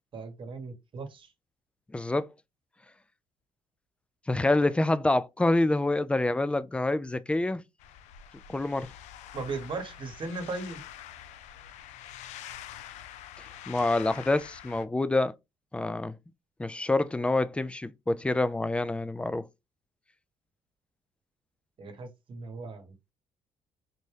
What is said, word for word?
فكلام مخلصش. بالظبط. تخيل ان في حد عبقري ده هو يقدر يعمل لك جرايم ذكية كل مرة. ما بيكبرش في السن طيب. ما الأحداث موجودة، آه مش شرط ان هو تمشي بوتيرة معينة يعني معروف. يعني حاسس ان هو